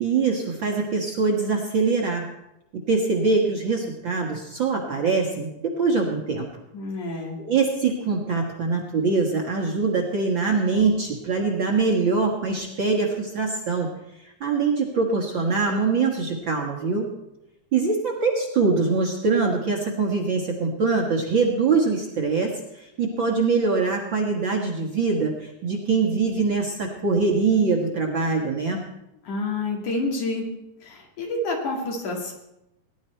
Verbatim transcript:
E isso faz a pessoa desacelerar e perceber que os resultados só aparecem depois de algum tempo. É. Esse contato com a natureza ajuda a treinar a mente para lidar melhor com a espera e a frustração, além de proporcionar momentos de calma, viu? Existem até estudos mostrando que essa convivência com plantas reduz o estresse e pode melhorar a qualidade de vida de quem vive nessa correria do trabalho, né? Ah, entendi. E lidar com a frustração,